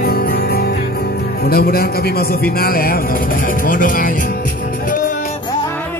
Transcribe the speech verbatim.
Mudah-mudahan kami masuk final ya. Mohon doanya.